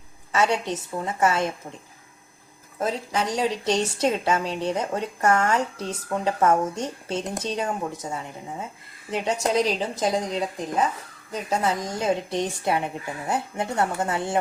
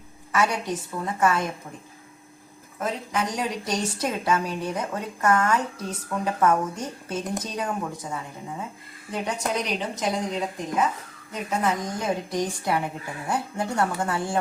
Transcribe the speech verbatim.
അര ടീസ്പൂണ് കായപ്പൊടി, ഒരു നല്ലൊരു ടേസ്റ്റ് കിട്ടാൻ വേണ്ടിയിട്ട് ഒരു കാൽ ടീസ്പൂണിൻ്റെ പകുതി പെരുംജീരകം പൊടിച്ചതാണ് ഇടുന്നത്. ഇതിട്ടാൽ ചിലരിടും ചിലരിടത്തില്ല. ഇതിട്ടാൽ നല്ലൊരു ടേസ്റ്റാണ് കിട്ടുന്നത്. എന്നിട്ട് നമുക്ക് നല്ല